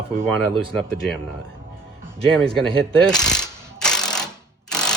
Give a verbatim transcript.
we want to loosen up the jam nut. Jammy's going to hit this.